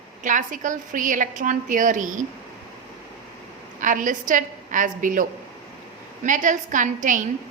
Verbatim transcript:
Classical free electron theory are listed as below. Metals contain